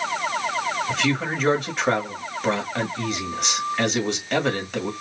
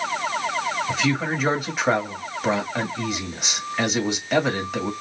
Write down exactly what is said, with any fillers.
A few hundred yards of travel brought uneasiness, as it was evident that